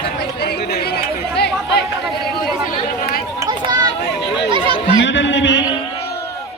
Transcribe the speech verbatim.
medal নেবে